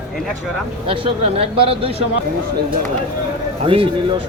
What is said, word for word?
একশো গ্রাম একবারে দুইশো মাছ আমি নিল